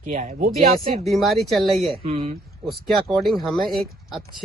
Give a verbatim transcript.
किया है, वो भी जैसी बीमारी चल रही है उसके अकॉर्डिंग हमें एक अच्छी